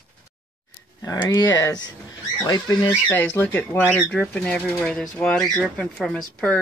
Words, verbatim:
There he is, wiping his face. Look at water dripping everywhere. There's water dripping from his purse.